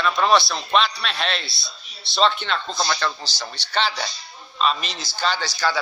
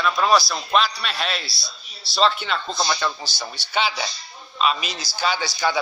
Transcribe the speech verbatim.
Na promoção, quatro mil réis. Só aqui na Cuca Material de Construção. Escada, a mini escada, a escada